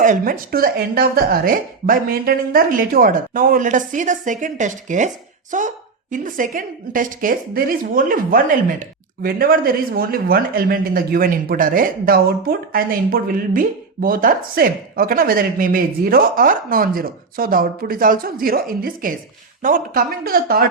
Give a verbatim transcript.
elements to the end of the array by maintaining the relative order. Now let us see the second test case. So in the second test case, there is only one element. Whenever there is only one element in the given input array, the output and the input will be both are same. Okay, now whether it may be zero or non-zero. So the output is also zero in this case. Now coming to the third